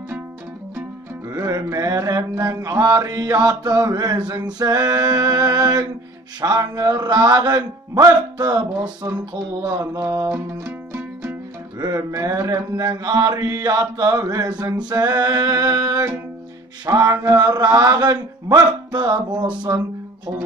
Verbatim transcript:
Өмірімнің арияты өзіңсің, шаңырағың мықты болсын құлыным. Өмірімнің арияты өзіңсің, шаңырағың мықты болсын құлыным.